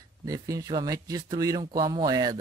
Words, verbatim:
definitivamente destruíram com a moeda.